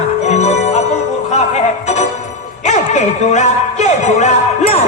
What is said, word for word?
आपण मूर्ख आहे. के चोळा के चोळा